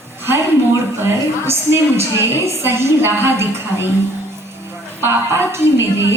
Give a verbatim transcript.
हर मोड़ पर उसने मुझे सही राह दिखाई। पापा की मेरे